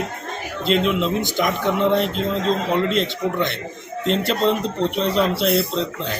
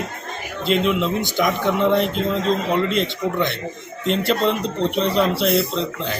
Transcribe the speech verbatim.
जे जो नवीन स्टार्ट करणार आहे किंवा जो ऑलरेडी एक्सपोर्टर आहे त्यांच्यापर्यंत पोहोचवायचा आमचा हे प्रयत्न आहे.